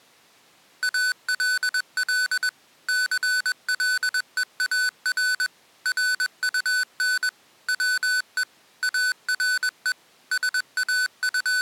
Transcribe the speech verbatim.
(no speech)